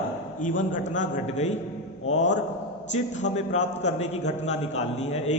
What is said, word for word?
Even घटना घट गई और चित्त हमें प्राप्त करने की घटना निकालनी है।